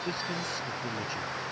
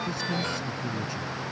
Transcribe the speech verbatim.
This is psychology.